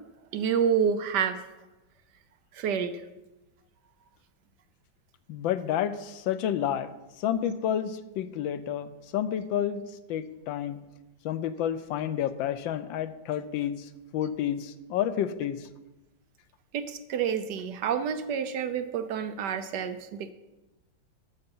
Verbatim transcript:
You have failed. But that's such a lie. Some people speak later, some people take time, some people find their passion at thirties, forties, or fifties. It's crazy how much pressure we put on ourselves. Be-